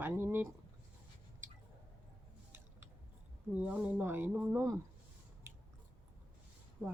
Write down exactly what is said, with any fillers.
ปานนิดๆเหนียวหน่อยๆนุ่มๆ